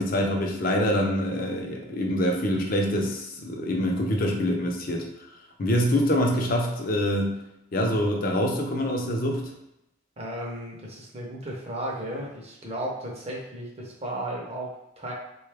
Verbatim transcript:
Zeit habe ich leider dann äh, eben sehr viel Schlechtes eben in Computerspiele investiert. Und wie hast du es damals geschafft, äh, ja, so da rauszukommen aus der Sucht? Ähm, das ist eine gute Frage. Ich glaube tatsächlich, das war halt auch Teil